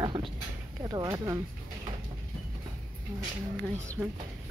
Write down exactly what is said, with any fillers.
Got a lot of them. Oh, nice one.